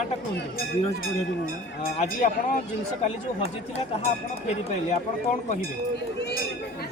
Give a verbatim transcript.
धीरज पढ़ी आज आप जिनस काली जो हजी था फेरी पाइले आप कौन कहे?